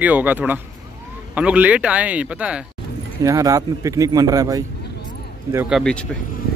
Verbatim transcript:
ये होगा थोड़ा, हम लोग लेट आए हैं पता है। यहाँ रात में पिकनिक मन रहा है भाई देवका बीच पे।